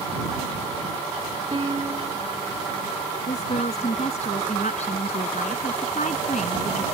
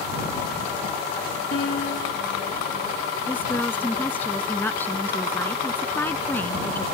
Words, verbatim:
This girl's tempestuous eruption into his life had supplied Crane with